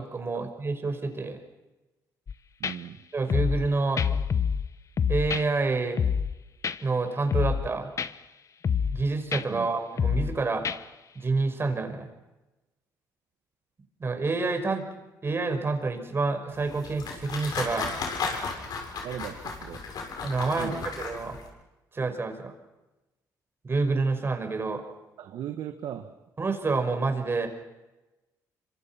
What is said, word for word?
なんかもう提唱してて、うん、Google の エーアイ の担当だった技術者とかはもう自ら辞任したんだよね。だから エーアイ, 担 エーアイ の担当に一番最高責任者が誰だったっけ？名前なんだけど、違う違う違う。Google の人なんだけど、Google か。この人はもうマジで